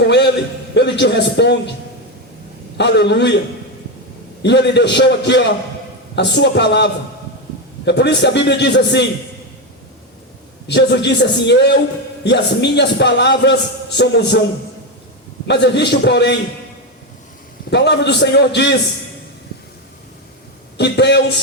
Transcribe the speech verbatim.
com ele, ele te responde. Aleluia. E ele deixou aqui, ó, a sua palavra. É por isso que a Bíblia diz assim, Jesus disse assim: eu e as minhas palavras somos um. Mas existe um porém. A palavra do Senhor diz que Deus